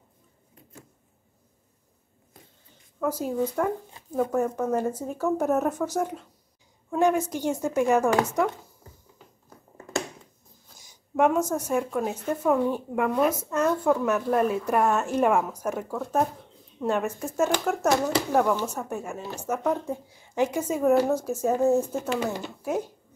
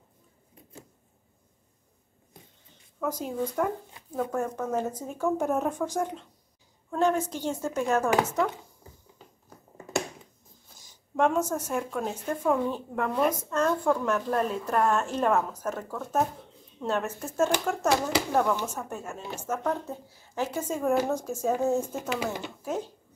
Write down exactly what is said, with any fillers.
O si gustan, lo pueden poner en silicón para reforzarlo. Una vez que ya esté pegado esto, vamos a hacer con este foamy, vamos a formar la letra A y la vamos a recortar. Una vez que esté recortada, la vamos a pegar en esta parte. Hay que asegurarnos que sea de este tamaño, ¿ok?